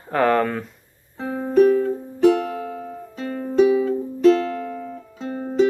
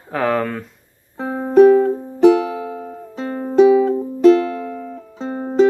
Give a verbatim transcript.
Um,